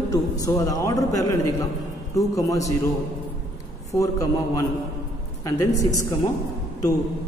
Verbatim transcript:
two. So the order பேர்ல எழுதிக்கலாம் two, zero, four, one and then six, two.